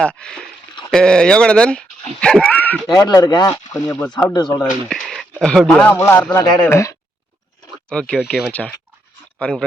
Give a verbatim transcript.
யோகநாதன் டயர்ட்ல இருக்கேன், கொஞ்சம் இப்போ சாப்பிட்டு சொல்றாரு. அப்படியே முள்ள அர்த்தம் டயர்ட். ஓகே ஓகே மச்சான் பாருங்க.